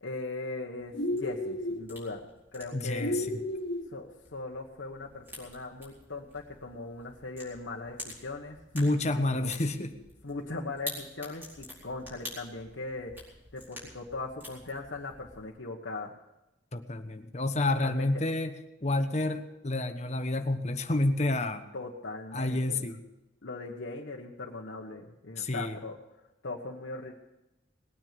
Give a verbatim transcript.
Es Jesse, sin duda. Creo que Jesse. so- solo fue una persona muy tonta que tomó una serie de malas decisiones, Muchas malas. muchas malas decisiones y cónchale también que depositó toda su confianza en la persona equivocada. Totalmente. O sea, Totalmente, realmente Walter le dañó la vida completamente a, a totalmente. Jesse. Lo de Jane era imperdonable. eh, O sea, Sí. todo, todo fue muy horrible.